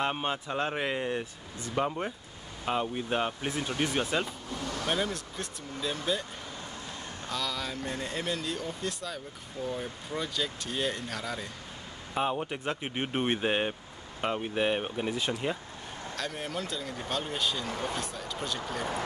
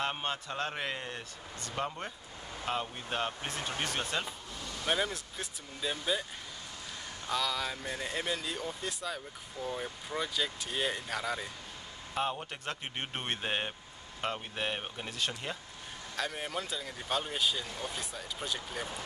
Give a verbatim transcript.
I'm at Harare, Zimbabwe. Uh, with uh, please introduce yourself. My name is Christy Mundembe. I'm an M and E officer. I work for a project here in Harare. Uh, what exactly do you do with the uh, with the organization here? I'm a monitoring and evaluation officer at project level.